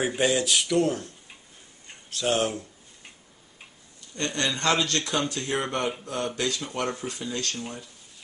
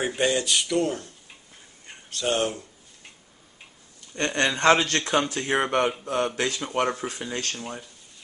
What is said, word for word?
very bad storm. So. And how did you come to hear about uh, Basement Waterproofing nationwide?